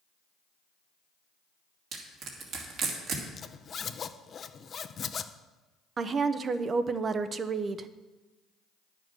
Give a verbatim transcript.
I handed her the open letter to read.